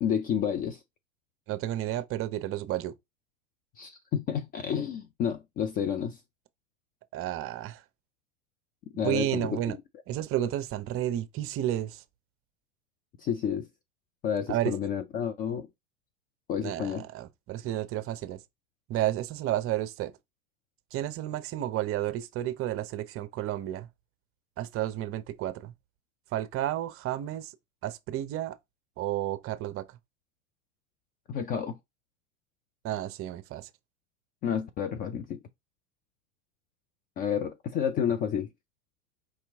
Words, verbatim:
de Quimbayas. No tengo ni idea, pero diré los Guayú. No, los Teronas. Ah, La verdad bueno, tampoco bueno. tengo idea. Esas preguntas están re difíciles. Sí, sí es. Para ver si A es ver, es... colombiano de verdad o, o es español. Nah, pero es que yo lo tiro fáciles. Veas, esta se la va a saber usted. ¿Quién es el máximo goleador histórico de la selección Colombia hasta dos mil veinticuatro? ¿Falcao, James, Asprilla o Carlos Vaca? Pecado. Ah, sí, muy fácil. No, está re fácil, sí. A ver, esta ya tiene una fácil.